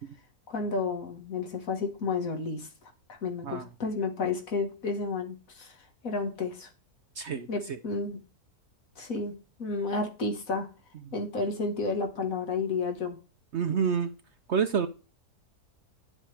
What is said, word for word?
cuando él se fue así como de solista. También me gusta, Ah, pues me parece que ese man era un teso. sí, De- sí. mm, sí, un artista en todo el sentido de la palabra, diría yo. Ujú. ¿Cuáles son